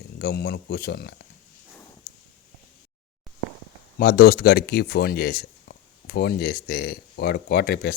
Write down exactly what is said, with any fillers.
గమ్మున కూర్చున్నా. మా దోస్తు గాడికి ఫోన్ చేసా ఫోన్ చేస్తే వాడు క్వార్టర్ ఇప్పేస్తా